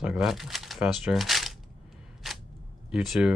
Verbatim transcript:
Like that, faster. YouTube.